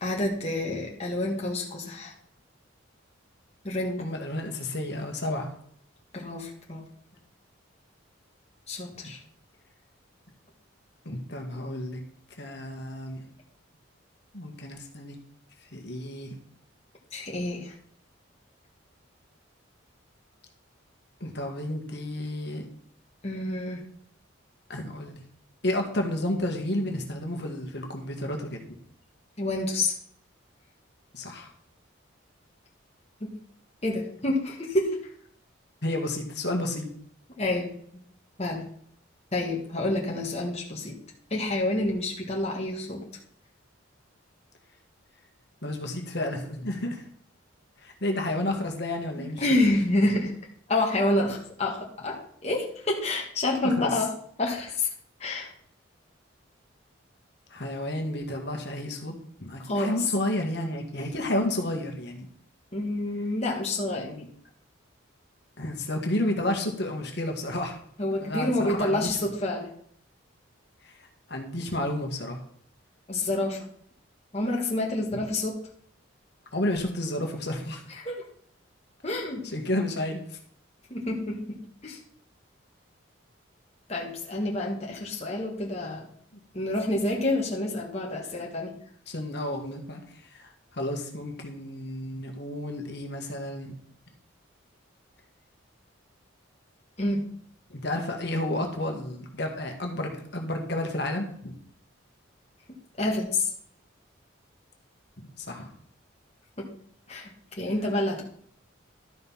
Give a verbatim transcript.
عدد آه، ألوان قوس قزح. رينبو. هم الألوان الأساسية أو سبعة. برافو برافو، شاطر. طب هقول لك آم، ممكن أسألك في إيه؟ في ايه؟ طب انتي مم. أنا أقول لك إيه أكتر نظام تشغيل بنستخدمه في ال... في الكمبيوترات وكده؟ ويندوز. صح. ايه ده؟ هي بسيطة، سؤال بسيط. ايه فعلا. طيب هقول لك انا سؤال مش بسيط. ايه الحيوان اللي مش بيطلع اي صوت؟ ده مش بسيط فعلا. ليه ده حيوان أخرس ده يعني ولا إيه؟ مش فاهم. او حيوان اخرس أخ... أخ... ايه مش عارفه أخرس. انطقها. اخرس حيوان بيطلعش أي صوت، أكيد حيوان خالص. صغير يعني، أكيد أكيد حيوان صغير يعني. مم، لا مش صغير. بس لو كبير وبيطلعش صوت تبقى مشكلة بصراحة. هو أنا كبير وما بصراحة ما بيطلعش عنديش صوت فعلا. عنديش معلومة بصراحة. الزرافه. عمرك سمعت للزرافه صوت؟ عمري ما شفت الزرافة بصراحة. عشان كده مش عارف. طيب اسألني بقى انت اخر سؤال وكده نروح نذاكر عشان نسأل بعض اسئلة تانية. عشان اه بنبقى- خلاص ممكن نقول ايه مثلا. مم. انت عارفة ايه هو اطول جب... آه، اكبر اكبر جبل في العالم؟ ايفنس. صح. اوكي انت بقى اللي هتقول.